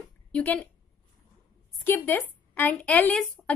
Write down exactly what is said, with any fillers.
you can skip this, and L is